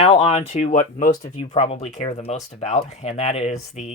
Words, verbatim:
Now on to what most of you probably care the most about, and that is the